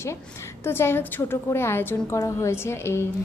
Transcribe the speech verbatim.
তো যাই হোক ছোট করে আয়োজন করা হয়েছে এই